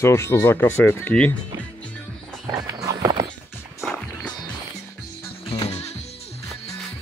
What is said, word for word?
Což to za kasetky?